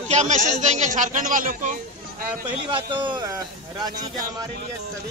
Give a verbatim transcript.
क्या मैसेज देंगे झारखंड वालों को? पहली बात तो रांची के हमारे लिए सभी